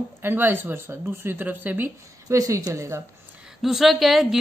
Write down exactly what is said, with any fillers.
And vice versa, दूसरी तरफ से भी वैसे ही चलेगा। दूसरा क्या है,